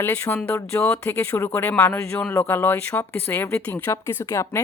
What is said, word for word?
সৌন্দর্য থেকে শুরু করে মানুষজন, লোকালয় সব কিছু, এভরিথিং সব কিছুকে আপনি